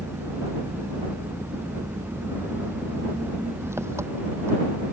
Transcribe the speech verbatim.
(no speech)